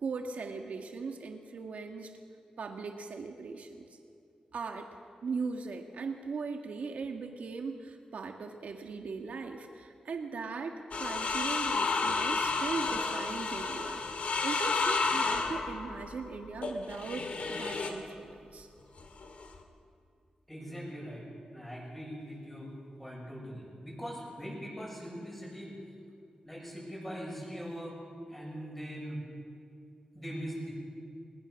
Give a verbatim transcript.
Court celebrations influenced public celebrations. Art, music, and poetry, it became part of everyday life, and that cultural richness still defines India. It's just so hard to imagine India without that influence. Exactly right. And I agree with your point totally. Because when people simplicity like simplify history over and then they miss the